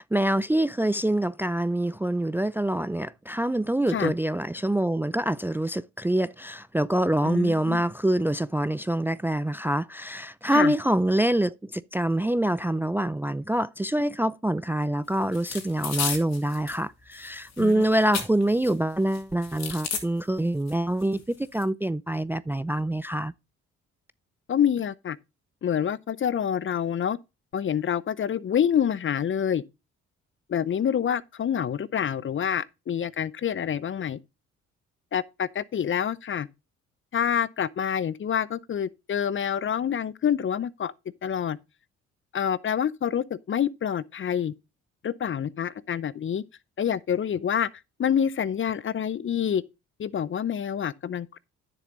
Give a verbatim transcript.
แมวที่เคยชินกับการมีคนอยู่ด้วยตลอดเนี่ย ถ้ามันต้องอยู่ค่ะ ตัวเดียวหลายชั่วโมง มันก็อาจจะรู้สึกเครียด แล้วก็ร้อองเมียวืม มากขึ้น โดยเฉพาะในช่วงแรก ๆ นะคะ ถ้าค่มีะ ของเล่น หรือกิจกรรมให้แมวทำระหว่างวัน ก็จะช่วยให้เขาผ่อนคลาย แล้วก็รู้สึกเหงาน้อยลงได้ค่ะ อืม เวลาคุณไม่อยู่ บ้านนาน ๆ ค่ะ คุณเคยเห็นแมวมีพฤติกรรมเปลี่ยนไปแบบไหนบ้างไหมคะ? ก็มีอะค่ะ เหมือนว่าเขาจะรอเราเนาะ พอเห็นเราก็จะรีบวิ่งมาหาเลย แบบนี้ไม่รู้ว่าเขาเหงาหรือเปล่า หรือว่ามีอาการเครียดอะไรบ้างไหม? แต่ปกติแล้วอะค่ะ ถ้ากลับมาอย่างที่ว่า ก็คือเจอแมวร้องดังขึ้น หรือว่ามาเกาะติดตลอด เอ่อ แปลว่าเขารู้สึกไม่ปลอดภัยหรือเปล่านะคะ อาการแบบนี้ และอยากจะรู้อีกว่า มันมีสัญญาณอะไรอีกที่บอกว่าแมวอะกำลัง ค